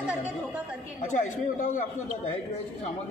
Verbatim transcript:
करके धोखा करके। अच्छा, इसमें बताओ कि आपके दहेज वहेज की सामग्री